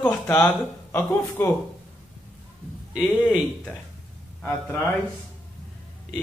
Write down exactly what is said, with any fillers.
cortado. Olha como ficou. Eita. Atrás.